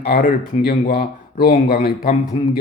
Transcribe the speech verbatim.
아를 풍경과 로원강의 밤 풍경